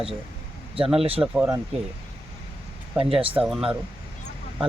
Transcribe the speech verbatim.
జర్నలిస్టుల ఫోరానికి పనిచేస్తూ ఉన్నారు.